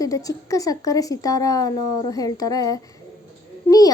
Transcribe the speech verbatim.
ಇದು ಚಿಕ್ಕ ಸಕ್ಕರೆ ಸಿತಾರ ಅನ್ನೋರು ಹೇಳ್ತಾರೆ, ನೀ